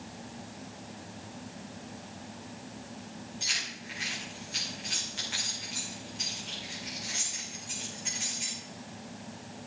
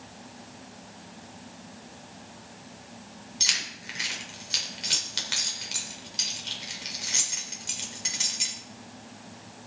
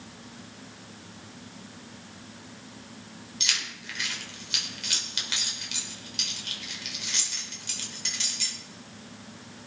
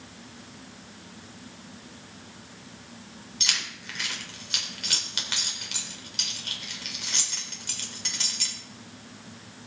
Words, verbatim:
(no speech)